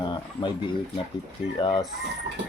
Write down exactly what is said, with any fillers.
uh, may biik na fifty as